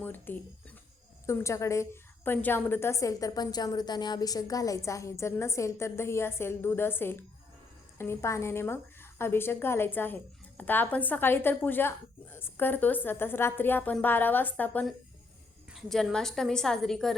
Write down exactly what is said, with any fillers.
मूर्ती. तुमच्याकडे पंचामृत असेल तर पंचामृताने अभिषेक घालायचा आहे. जर नसेल तर दही असेल, दूध असेल आणि पाण्याने मग अभिषेक घालायचा आहे. आता आपण सकाळी तर पूजा करतोच, आता रात्री आपण बारा वाजता पण जन्माष्टमी साजरी कर